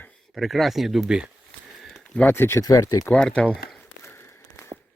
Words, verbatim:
Прекрасні дуби. двадцять четвертий квартал.